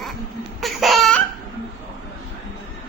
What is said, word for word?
(no speech)